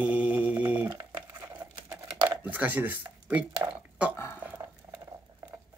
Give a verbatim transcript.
難しいです。はい。あ